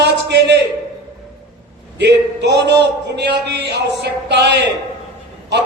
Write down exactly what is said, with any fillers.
आज के लिए ये दोनों बुनियादी आवश्यकताएं